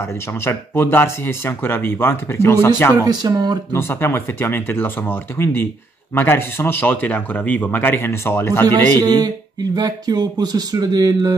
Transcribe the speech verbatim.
diciamo, cioè può darsi che sia ancora vivo, anche perché no, non sappiamo che sia morto. Non sappiamo effettivamente della sua morte, quindi magari si sono sciolti ed è ancora vivo, magari, che ne so, all'età di Rady il vecchio possessore del